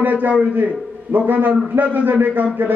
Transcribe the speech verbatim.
लोकांना लुटल्याचं ज्यांनी काम केलं